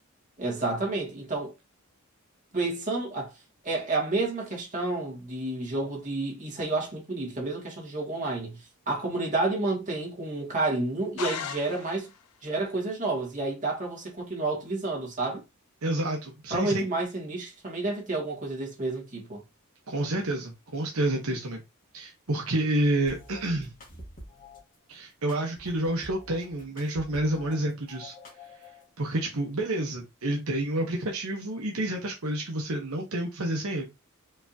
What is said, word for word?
Exatamente. Então, pensando. a- É, é a mesma questão de jogo de. Isso aí eu acho muito bonito, que é a mesma questão de jogo online. A comunidade mantém com um carinho e aí gera mais. Gera coisas novas. E aí dá pra você continuar utilizando, sabe? Exato. Sim, Provavelmente sim. mais Niche também deve ter alguma coisa desse mesmo tipo. Com certeza. Com certeza tem isso também. Porque eu acho que dos jogos que eu tenho, Mansion of Madness é o maior exemplo disso. Porque, tipo, beleza, ele tem um aplicativo e tem certas coisas que você não tem o que fazer sem ele.